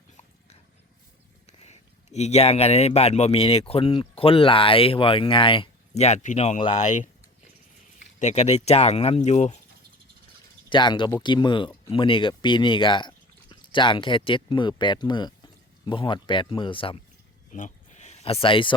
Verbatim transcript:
อีกอย่างกันในบ้านบ่มีเนี่ยคนคนหลายว่าง่ายญาติพี่น้องหลายแต่ก็ได้จ้างน้ำอยู่จ้างกับบุกี้มือมือนี่กับปีนี้ก็จ้างแค่เจ็ดมือแปดมือบ่ฮอดแปดมือซ้ำเนาะอาศัย